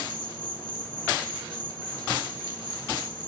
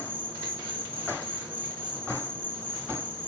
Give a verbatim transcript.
(no speech)